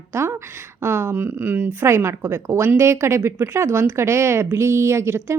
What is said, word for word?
Fry ಮಾಡ್ಕೋಬೇಕು. ಒಂದೇ ಕಡೆ ಬಿಟ್ಬಿಟ್ರೆ ಅದು ಒಂದು ಕಡೆ ಬಿಳಿಯಾಗಿರುತ್ತೆ,